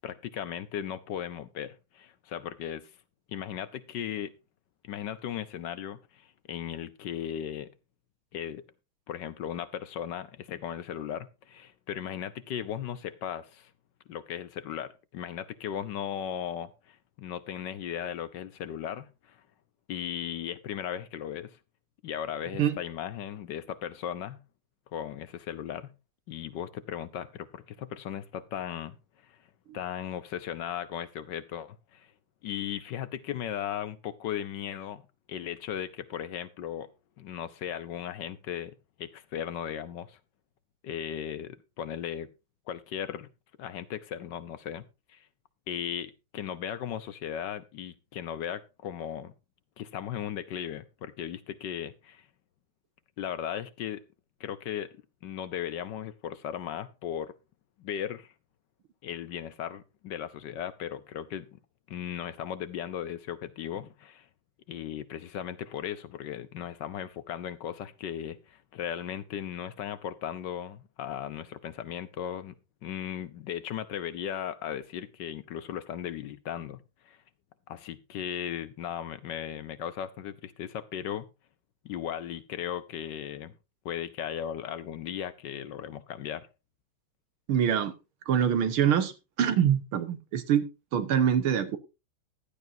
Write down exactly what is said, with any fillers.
prácticamente no podemos ver. O sea, porque es, imagínate que, imagínate un escenario en el que, eh, por ejemplo, una persona esté con el celular, pero imagínate que vos no sepas lo que es el celular. Imagínate que vos no, no tenés idea de lo que es el celular y es primera vez que lo ves y ahora ves Ujú. esta imagen de esta persona con ese celular y vos te preguntas, pero ¿por qué esta persona está tan, tan obsesionada con este objeto? Y fíjate que me da un poco de miedo el hecho de que, por ejemplo, no sé, algún agente externo, digamos, eh, ponerle cualquier agente externo, no sé, eh, que nos vea como sociedad y que nos vea como que estamos en un declive, porque viste que la verdad es que creo que nos deberíamos esforzar más por ver el bienestar de la sociedad, pero creo que nos estamos desviando de ese objetivo y precisamente por eso, porque nos estamos enfocando en cosas que realmente no están aportando a nuestro pensamiento. Mm, De hecho, me atrevería a decir que incluso lo están debilitando. Así que nada, me, me- me causa bastante tristeza, pero igual y creo que puede que haya al- algún día que logremos cambiar. Mira, con lo que mencionas, perdón, estoy totalmente de acuerdo.